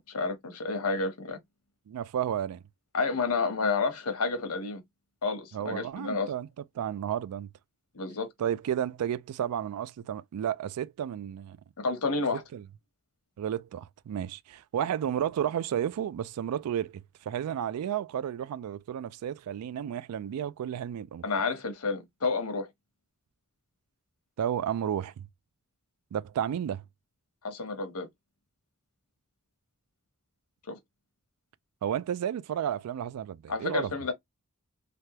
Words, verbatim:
مش عارف، مش اي حاجه في دماغي. افواه وارانب. اي ما انا ما يعرفش الحاجه في القديم خالص، ما هو جاش في آه دماغي انت اصلا. انت بتاع النهارده انت. بالظبط. طيب كده انت جبت سبعة من اصل تم... لا ستة من غلطانين واحده. ستة لا. غلطت واحدة ماشي. واحد ومراته راحوا يصيفوا بس مراته غرقت فحزن عليها وقرر يروح عند دكتورة نفسية تخليه ينام ويحلم بيها وكل حلم يبقى انا عارف مختلف. الفيلم توأم روحي. توأم روحي. ده بتاع مين ده؟ حسن الرداد. شفت؟ هو انت ازاي بتتفرج على افلام لحسن الرداد؟ على ايه فكره القرف الفيلم ده؟ ده